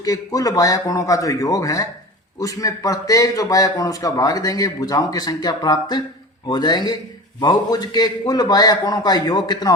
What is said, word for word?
के कुल बाह्य कोणों का जो योग है उसमें प्रत्येक जो बाह्य कोण उसका भाग देंगे, भुजाओं की संख्या प्राप्त हो जाएंगी। बहुभुज के कुल बाह्य कोणों का योग कितना